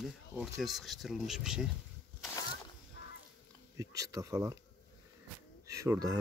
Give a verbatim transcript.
Ortaya sıkıştırılmış bir şey. üç çıta falan. Şurada